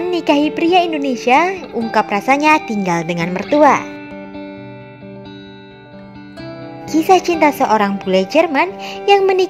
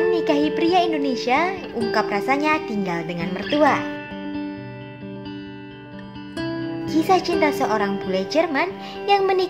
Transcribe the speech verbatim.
Nikahi pria Indonesia, ungkap rasanya tinggal dengan mertua. Kisah cinta seorang bule Jerman yang menikah